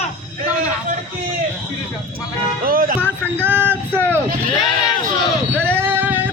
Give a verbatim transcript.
संघर्ष